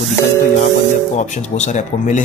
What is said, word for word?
तो दिखा देता हूँ, यहाँ पर भी आपको ऑप्शंस बहुत सारे आपको मिले